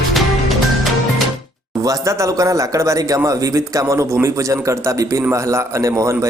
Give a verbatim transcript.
વાંસદા તાલુકાના લાકડબારી ગામમાં વિવિધ કામોનું ભૂમિપૂજન કરતા બિપિન મહાલા અને મોહનભાઈ